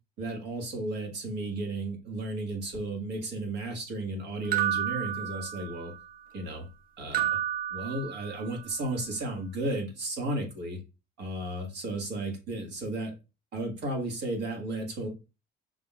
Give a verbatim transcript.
That also led to me getting learning into mixing and mastering and audio engineering 'cause I was like, "Well, you know, uh, well, I I want the songs to sound good sonically." Uh, so it's like the so that I would probably say that led to